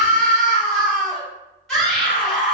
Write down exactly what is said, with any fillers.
(no speech)